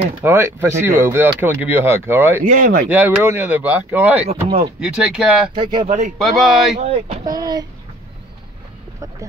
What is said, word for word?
All right, if I see you over there, I'll come and give you a hug, all right? Yeah, mate. Yeah, we're only on their back, all right? Rock and roll. You take care. Take care, buddy. Bye-bye. Bye. Bye. Bye. What the?